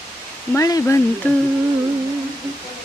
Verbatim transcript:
ಮಳೆ ಬಂತು